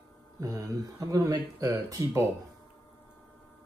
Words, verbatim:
And I'm going to make a tea bowl.